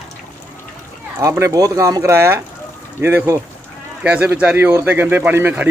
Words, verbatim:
आपने बहुत काम कराया। ये देखो कैसे बेचारी औरतें गंदे पानी में खड़ी